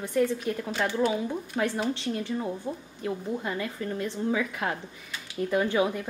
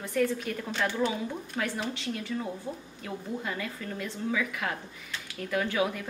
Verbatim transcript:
Vocês, eu queria ter comprado lombo, mas não tinha de novo. Eu, burra, né, fui no mesmo mercado. Então, de ontem pra